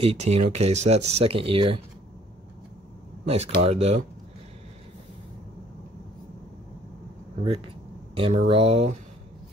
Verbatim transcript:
eighteen, okay, so that's second year. Nice card, though. Rick Amaral.